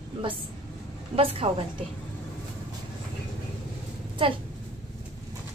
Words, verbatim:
बस बस खाऊ घालते. चल